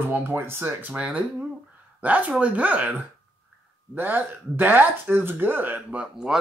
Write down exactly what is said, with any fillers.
one point six, man. It, that's really good. That, that is good, but what?